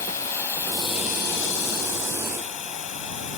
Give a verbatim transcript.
(no speech)